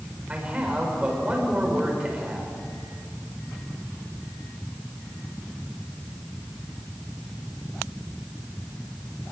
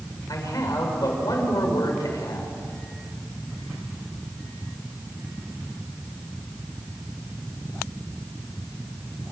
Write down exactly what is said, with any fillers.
I have but one more word to add.